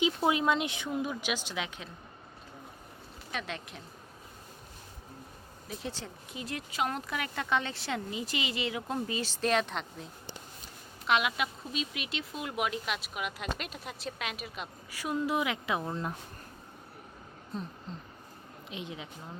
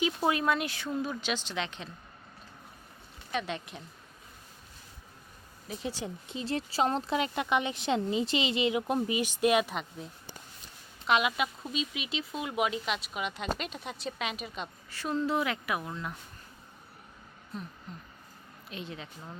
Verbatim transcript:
কি পরিমাণে সুন্দর, জাস্ট দেখেন, এটা দেখেন, দেখেছেন কি যে চমৎকার একটা কালেকশন। নিচে এই যে এরকম বিটস দেয়া থাকবে, কালারটা খুবই প্রিটি, ফুল বডি কাজ করা থাকবে। এটা থাকছে প্যান্টের কাপড়, সুন্দর একটা ওড়না। হুম হুম এই যে দেখেন